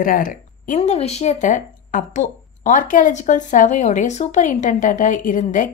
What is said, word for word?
இந்த விஷயத்த அப்போ ஆர்கியாலஜிக்கல் சர்வேயோடைய சூப்பர் இன்டென்டா இருந்த